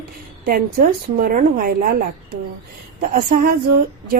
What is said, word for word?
त्यांचं स्मरण व्हायला लागतं. तर असा हा जो